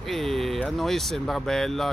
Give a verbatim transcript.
E a noi sembra bella